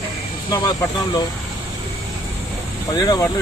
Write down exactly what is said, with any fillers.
హుస్నాబాద్ పట్టణంలో పదిహేడవ వార్డులో